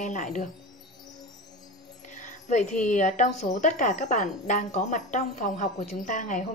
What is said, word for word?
nghe lại được. Vậy thì trong số tất cả các bạn đang có mặt trong phòng học của chúng ta ngày hôm